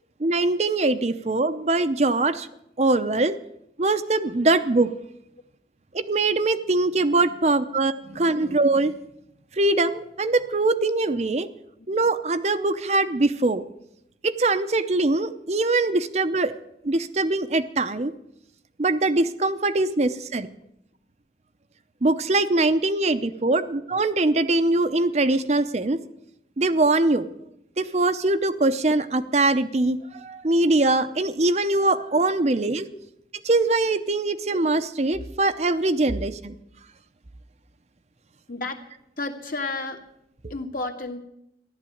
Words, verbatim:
nineteen eighty-four by George Orwell was the that book. It made me think about power, control, freedom, and the truth in a way no other book had before. It's unsettling, even disturb- disturbing at times, but the discomfort is necessary. Books like nineteen eighty-four don't entertain you in traditional sense. They warn you. They force you to question authority, media, and even your own belief, which is why I think it's a must read for every generation. That such a important